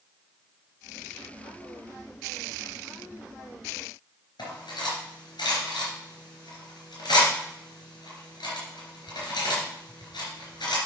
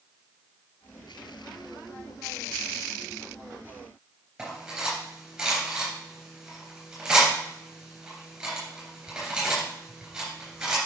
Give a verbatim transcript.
(no speech)